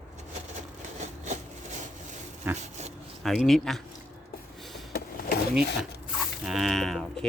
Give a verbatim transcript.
อ่ะเอาอีกนิดนะเอาอีกนิดอ่ะอ่าโอเค